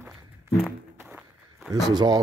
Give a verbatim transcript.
This is all